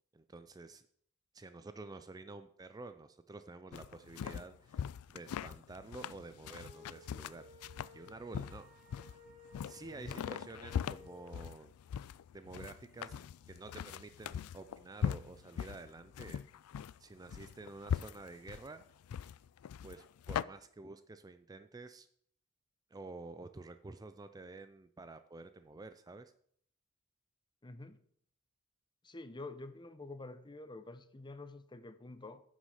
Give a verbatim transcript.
Entonces, si a nosotros nos orina un perro, nosotros tenemos la posibilidad de espantarlo o de movernos de ese lugar. Y un árbol no. Sí hay situaciones como demográficas que no te permiten opinar o, o salir adelante. Si naciste en una zona de guerra, pues por más que busques o intentes o, o tus recursos no te den para poderte mover, ¿sabes? Ujú. Sí, yo, yo opino un poco parecido. Lo que pasa es que yo no sé hasta qué punto.